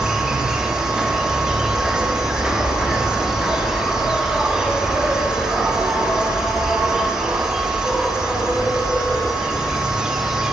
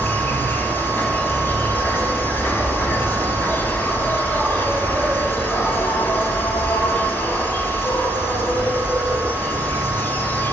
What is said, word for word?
(no speech)